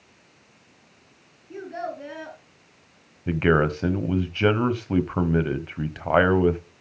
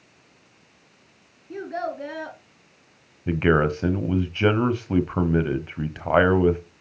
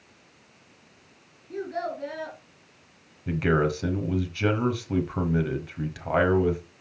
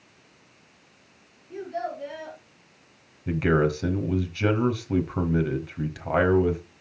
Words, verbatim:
You go, girl. Garrison was generously permitted to retire with